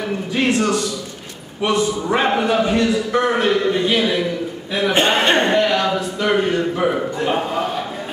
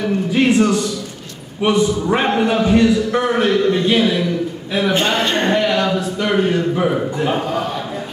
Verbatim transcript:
Jesus was wrapping up his early beginning and about to have his thirtieth birthday.